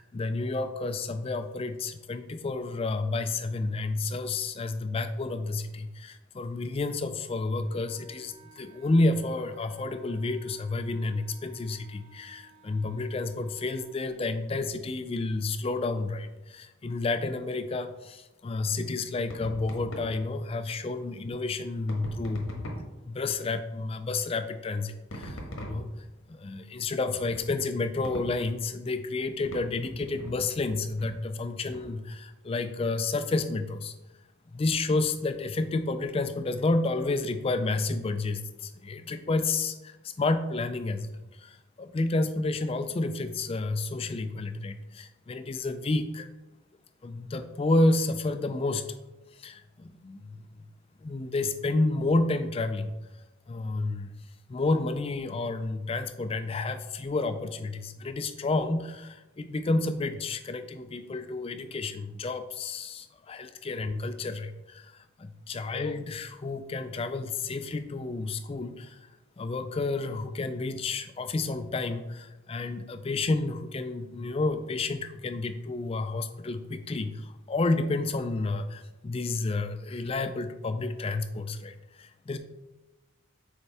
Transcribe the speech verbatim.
The New York uh, subway operates twenty-four uh, by seven and serves as the backbone of the city. For millions of uh, workers, it is the only afford- affordable way to survive in an expensive city. When public transport fails there, the entire city will slow down, right? In Latin America, uh, cities like uh, Bogota, you know, have shown innovation through bus, rap- bus rapid transit. You know, uh, instead of uh, expensive metro lines, they created uh, dedicated bus lanes that uh, function like uh, surface metros. This shows that effective public transport does not always require massive budgets. It requires smart planning as well. Public transportation also reflects uh, social equality, right? When it is uh, weak, the poor suffer the most. They spend more time traveling, um, more money on transport, and have fewer opportunities. When it is strong, it becomes a bridge connecting people to education, jobs, healthcare, and culture. Right? A child who can travel safely to school, a worker who can reach office on time, and a patient who can, you know, a patient who can get to a hospital quickly, all depends on uh, these uh, reliable public transports, right? There,